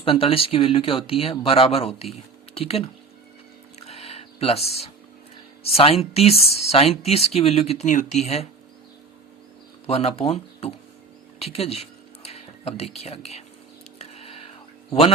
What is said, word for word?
पैंतालीस की वैल्यू क्या होती है, बराबर होती है, ठीक है ना। प्लस साइन तीस, साइन तीस की वैल्यू कितनी होती है, वन अपॉन टू, ठीक है जी। अब देखिए आगे, वन